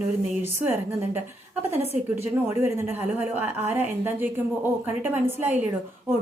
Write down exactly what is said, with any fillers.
ഒരു നേഴ്സും ഇറങ്ങുന്നുണ്ട്. അപ്പോൾ തന്നെ സെക്യൂരിറ്റി ചേട്ടൻ ഓടി വരുന്നുണ്ട്. ഹലോ ഹലോ ആരാ എന്താന്ന് ചോദിക്കുമ്പോൾ ഓ കണ്ടിട്ട് മനസ്സിലായില്ലേടോ, ഓ